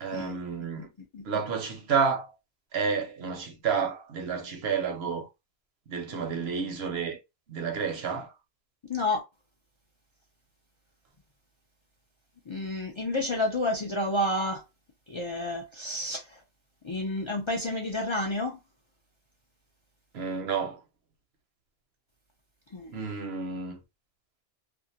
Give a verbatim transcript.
Ehm, la tua città è una città dell'arcipelago, del- insomma, delle isole della Grecia? No. Mm, invece la tua si trova eh, in... è un paese mediterraneo? Mm, no. Mm. Mm,